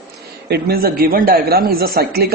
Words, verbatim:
It means a given diagram is a cyclic